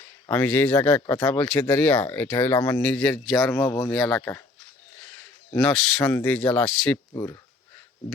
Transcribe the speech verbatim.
আমি যেই জায়গায় কথা বলছি দাঁড়িয়া, এটা হলো আমার নিজের জন্মভূমি এলাকা, নরসিংদী জেলা শিবপুর।